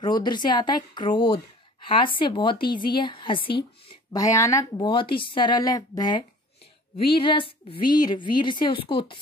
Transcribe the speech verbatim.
रौद्र से आता है क्रोध, हास्य बहुत इजी है हंसी, भयानक बहुत ही सरल है भय, वीर रस वीर वीर से उसको